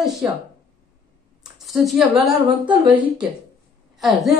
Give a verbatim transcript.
Teftet yabla l'arbent talba jikket.